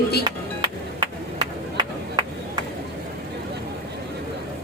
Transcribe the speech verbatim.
Hindi.